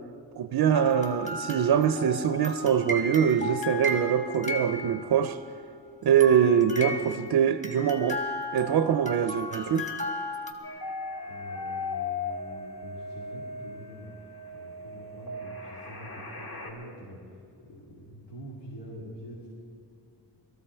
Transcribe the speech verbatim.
Ou bien, euh, si jamais ces souvenirs sont joyeux, j'essaierai de les reproduire avec mes proches et bien profiter du moment. Et toi, comment réagirais-tu? Euh, je dirais que euh, moi, j'essaierai de voir, euh, d'où vient le bien-être.